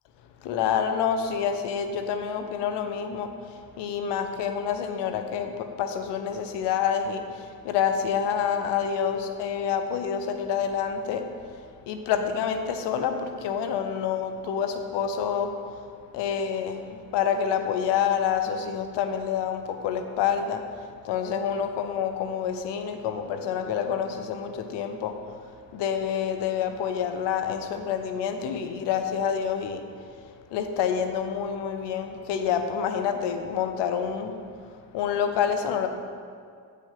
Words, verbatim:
Claro, no, sí, así es. Yo también opino lo mismo. Y más que es una señora que pues, pasó sus necesidades y gracias a, a Dios eh, ha podido salir adelante y prácticamente sola porque, bueno, no tuvo a su esposo eh, para que la apoyara, a sus hijos también le daba un poco la espalda. Entonces uno como, como vecino y como persona que la conoce hace mucho tiempo debe, debe apoyarla en su emprendimiento y, y gracias a Dios y le está yendo muy muy bien, que ya pues, imagínate montar un, un local, eso no lo